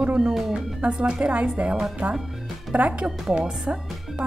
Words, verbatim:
no, nas laterais dela, tá? Para que eu possa